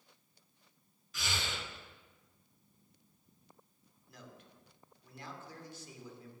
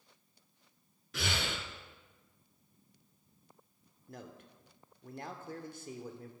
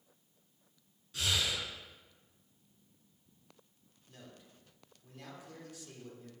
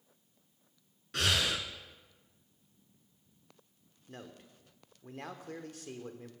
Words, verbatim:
Note, we now clearly see what